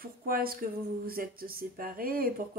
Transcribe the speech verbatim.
pourquoi est-ce que vous vous êtes séparés et pourquoi